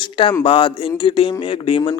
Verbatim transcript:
कुछ टाइम बाद इनकी टीम एक डीमन